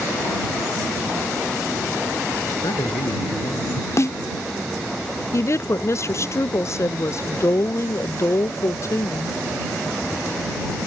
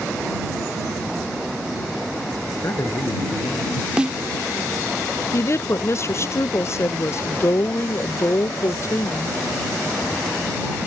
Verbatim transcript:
He did what Mister Struble said was doling a doleful tune.